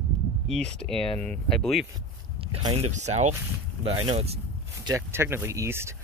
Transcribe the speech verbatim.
east and I believe kind of south, but I know it's technically east